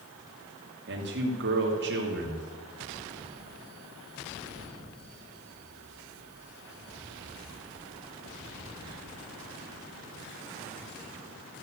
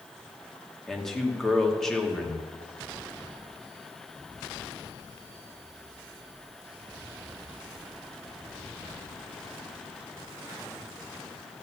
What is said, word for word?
and two girl children.